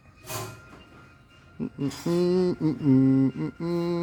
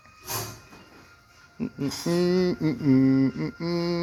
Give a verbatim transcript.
Mm-mm, mm-mm, mm-mm.